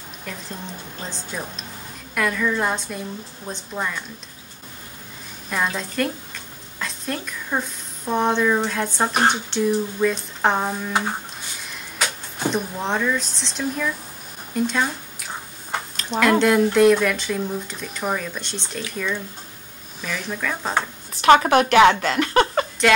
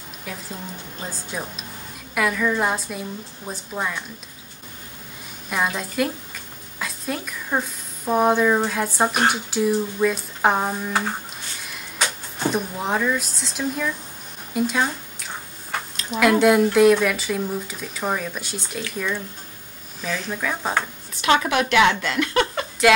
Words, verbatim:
everything was still. And her last name was Bland. And I think I think her father had something to do with um, the water system here in town. Wow. And then they eventually moved to Victoria, but she stayed here and married my grandfather. Let's talk about Dad then.